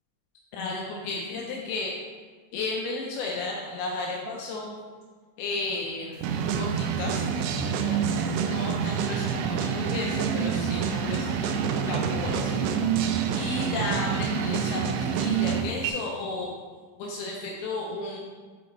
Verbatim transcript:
Claro, porque fíjate que en Venezuela las arepas son eh, muy bonitas, no en precio como en tu país, pero sí en un precio fabuloso. Y la, le echan mantequilla, queso o, o en su defecto un